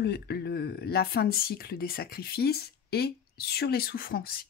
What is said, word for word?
le, le, la fin de cycle des sacrifices et sur les souffrances.